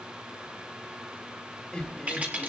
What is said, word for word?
(no speech)